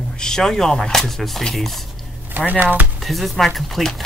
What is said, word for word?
show you all my Christmas C Ds. Right now, this is my complete